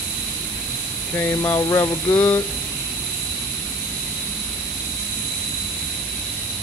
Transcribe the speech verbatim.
Came out rather good.